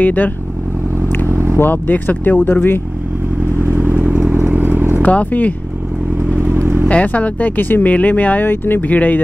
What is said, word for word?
इधर वो आप देख सकते हो, उधर भी काफ़ी ऐसा लगता है किसी मेले में आए हो, इतनी भीड़ है इधर।